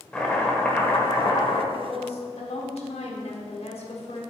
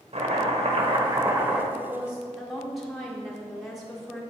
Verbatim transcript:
It was a long time, nevertheless, before